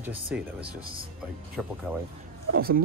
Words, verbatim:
Just see, that was just like triple color. Oh, some